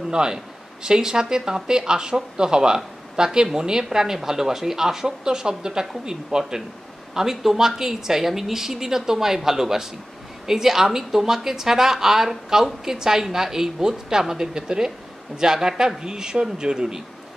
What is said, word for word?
নয়, সেই সাথে তাতে আসক্ত হওয়া, তাকে মনে প্রাণে ভালোবাসা। এই আসক্ত শব্দটা খুব ইম্পর্টেন্ট। আমি তোমাকেই চাই, আমি নিশিদিনও তোমায় ভালোবাসি। এই যে আমি তোমাকে ছাড়া আর কাউকে চাই না, এই বোধটা আমাদের ভেতরে জাগাটা ভীষণ জরুরি।